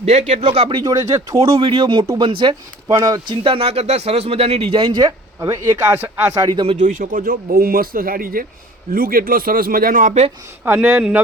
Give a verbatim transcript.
બે કેટલોક આપણી જોડે છે. થોડું વિડીયો મોટું બનશે પણ ચિંતા ના કરતા, સરસ મજાની ડિઝાઇન છે. હવે એક આ આ સાડી તમે જોઈ શકો છો, બહુ મસ્ત સાડી છે. લુક એટલો સરસ મજાનો આપે અને